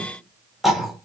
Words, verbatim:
(no speech)